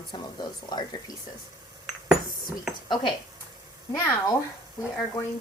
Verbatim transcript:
some of those larger pieces. Sweet. Okay, now we are going